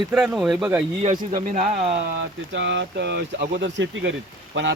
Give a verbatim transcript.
मित्रांनो हे बघा, ही अशी जमीन हा त्याच्यात अगोदर शेती करीत, पण